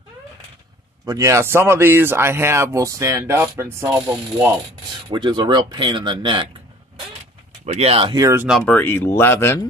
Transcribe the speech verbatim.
But yeah, some of these I have will stand up and some of them won't, which is a real pain in the neck. But yeah, here's number eleven.